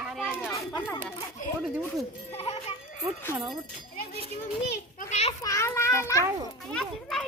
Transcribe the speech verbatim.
उठ दे उठ उठ म्हणा उठ